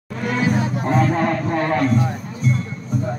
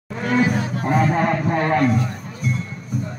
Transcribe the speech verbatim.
Kawan-kawan